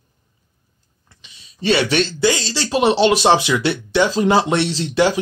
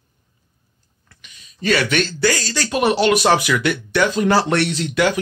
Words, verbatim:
Yeah, they, they, they pull all the stops here. They're definitely not lazy, definitely